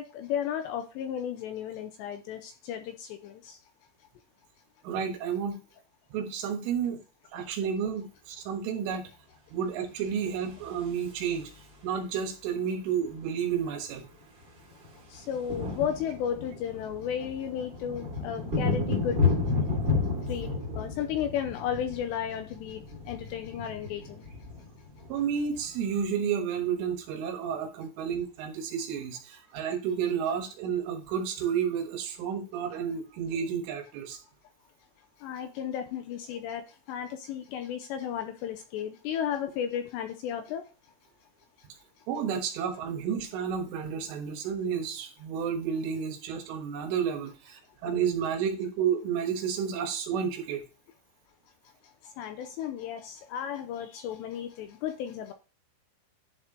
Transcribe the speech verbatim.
They are not offering any genuine insight, just generic statements. Right, I want but something actionable, something that would actually help uh, me change, not just tell me to believe in myself. So, what's your go-to journal where you need to uh, guarantee good read, or something you can always rely on to be entertaining or engaging? For me, it's usually a well written thriller or a compelling fantasy series. I like to get lost in a good story with a strong plot and engaging characters. I can definitely see that fantasy can be such a wonderful escape. Do you have a favorite fantasy author? Oh, that stuff. I'm a huge fan of Brandon Sanderson. His world building is just on another level, and his magic eco- magic systems are so intricate. Sanderson, yes, I have heard so many th- good things about.